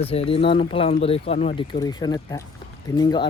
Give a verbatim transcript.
Jadi non pelan beri ko ano decoration eta. Tining ko